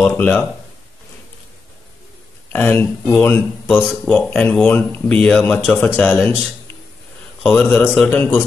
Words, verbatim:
formula and won't pos and won't be a much of a challenge. However, there are certain questions